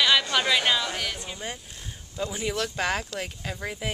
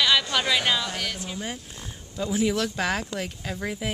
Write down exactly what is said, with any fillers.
My iPod right now is at the moment, but when you look back, like everything